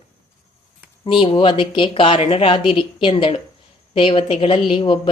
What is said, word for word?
ನೀವು ಅದಕ್ಕೆ ಕಾರಣರಾದಿರಿ ಎಂದಳು. ದೇವತೆಗಳಲ್ಲಿ ಒಬ್ಬ